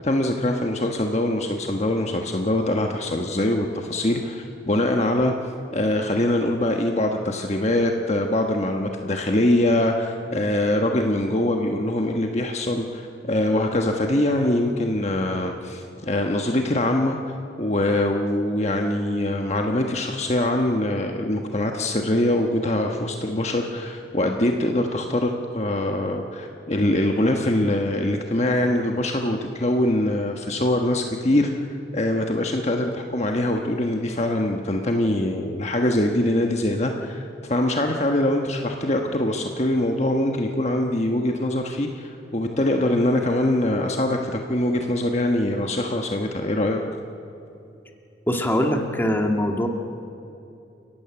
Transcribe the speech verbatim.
تم ذكرها في المسلسل ده والمسلسل ده والمسلسل دوت قال هتحصل ازاي والتفاصيل بناء على آه خلينا نقول بقى ايه بعض التسريبات، آه بعض المعلومات الداخلية، آه راجل من جوه بيقول لهم ايه اللي بيحصل آه وهكذا. فدي يعني يمكن آه آه نظريتي العامة ويعني آه معلوماتي الشخصية عن آه المجتمعات السرية ووجودها في وسط البشر وقد ايه بتقدر تخترق آه الغلاف الاجتماعي يعني للبشر وتتلون في صور ناس كتير ما تبقاش انت قادر تحكم عليها وتقول ان دي فعلا تنتمي لحاجه زي دي لنادي زي ده. فمش عارف يعني لو انت شرحت لي اكتر وبسطت لي الموضوع ممكن يكون عندي وجهه نظر فيه وبالتالي اقدر ان انا كمان اساعدك في تكوين وجهه نظر يعني راسخه ثابته. ايه رايك؟ بص هقول لك موضوع